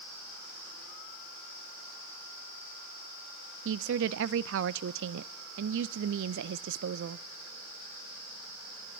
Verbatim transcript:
He exerted every power to attain it, and used the means at his disposal.